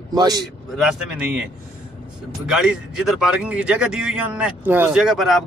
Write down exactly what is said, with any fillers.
रास्ते में नहीं है। गाड़ी जिधर पार्किंग की जगह दी हुई है उन्होंने, उस जगह पर आप